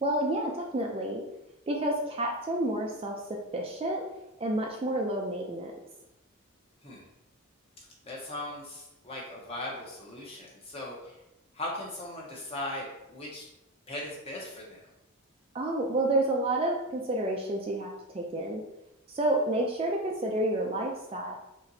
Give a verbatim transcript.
Well, yeah, definitely. Because cats are more self sufficient and much more low maintenance. Hmm. That sounds like a viable solution. So, how can someone decide which pet is best for them? Oh, well, there's a lot of considerations you have to take in. So make sure to consider your lifestyle.